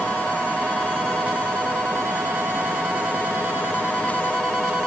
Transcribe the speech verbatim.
(no speech)